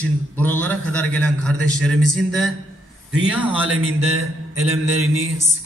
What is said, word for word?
için buralara kadar gelen kardeşlerimizin de dünya aleminde elemlerini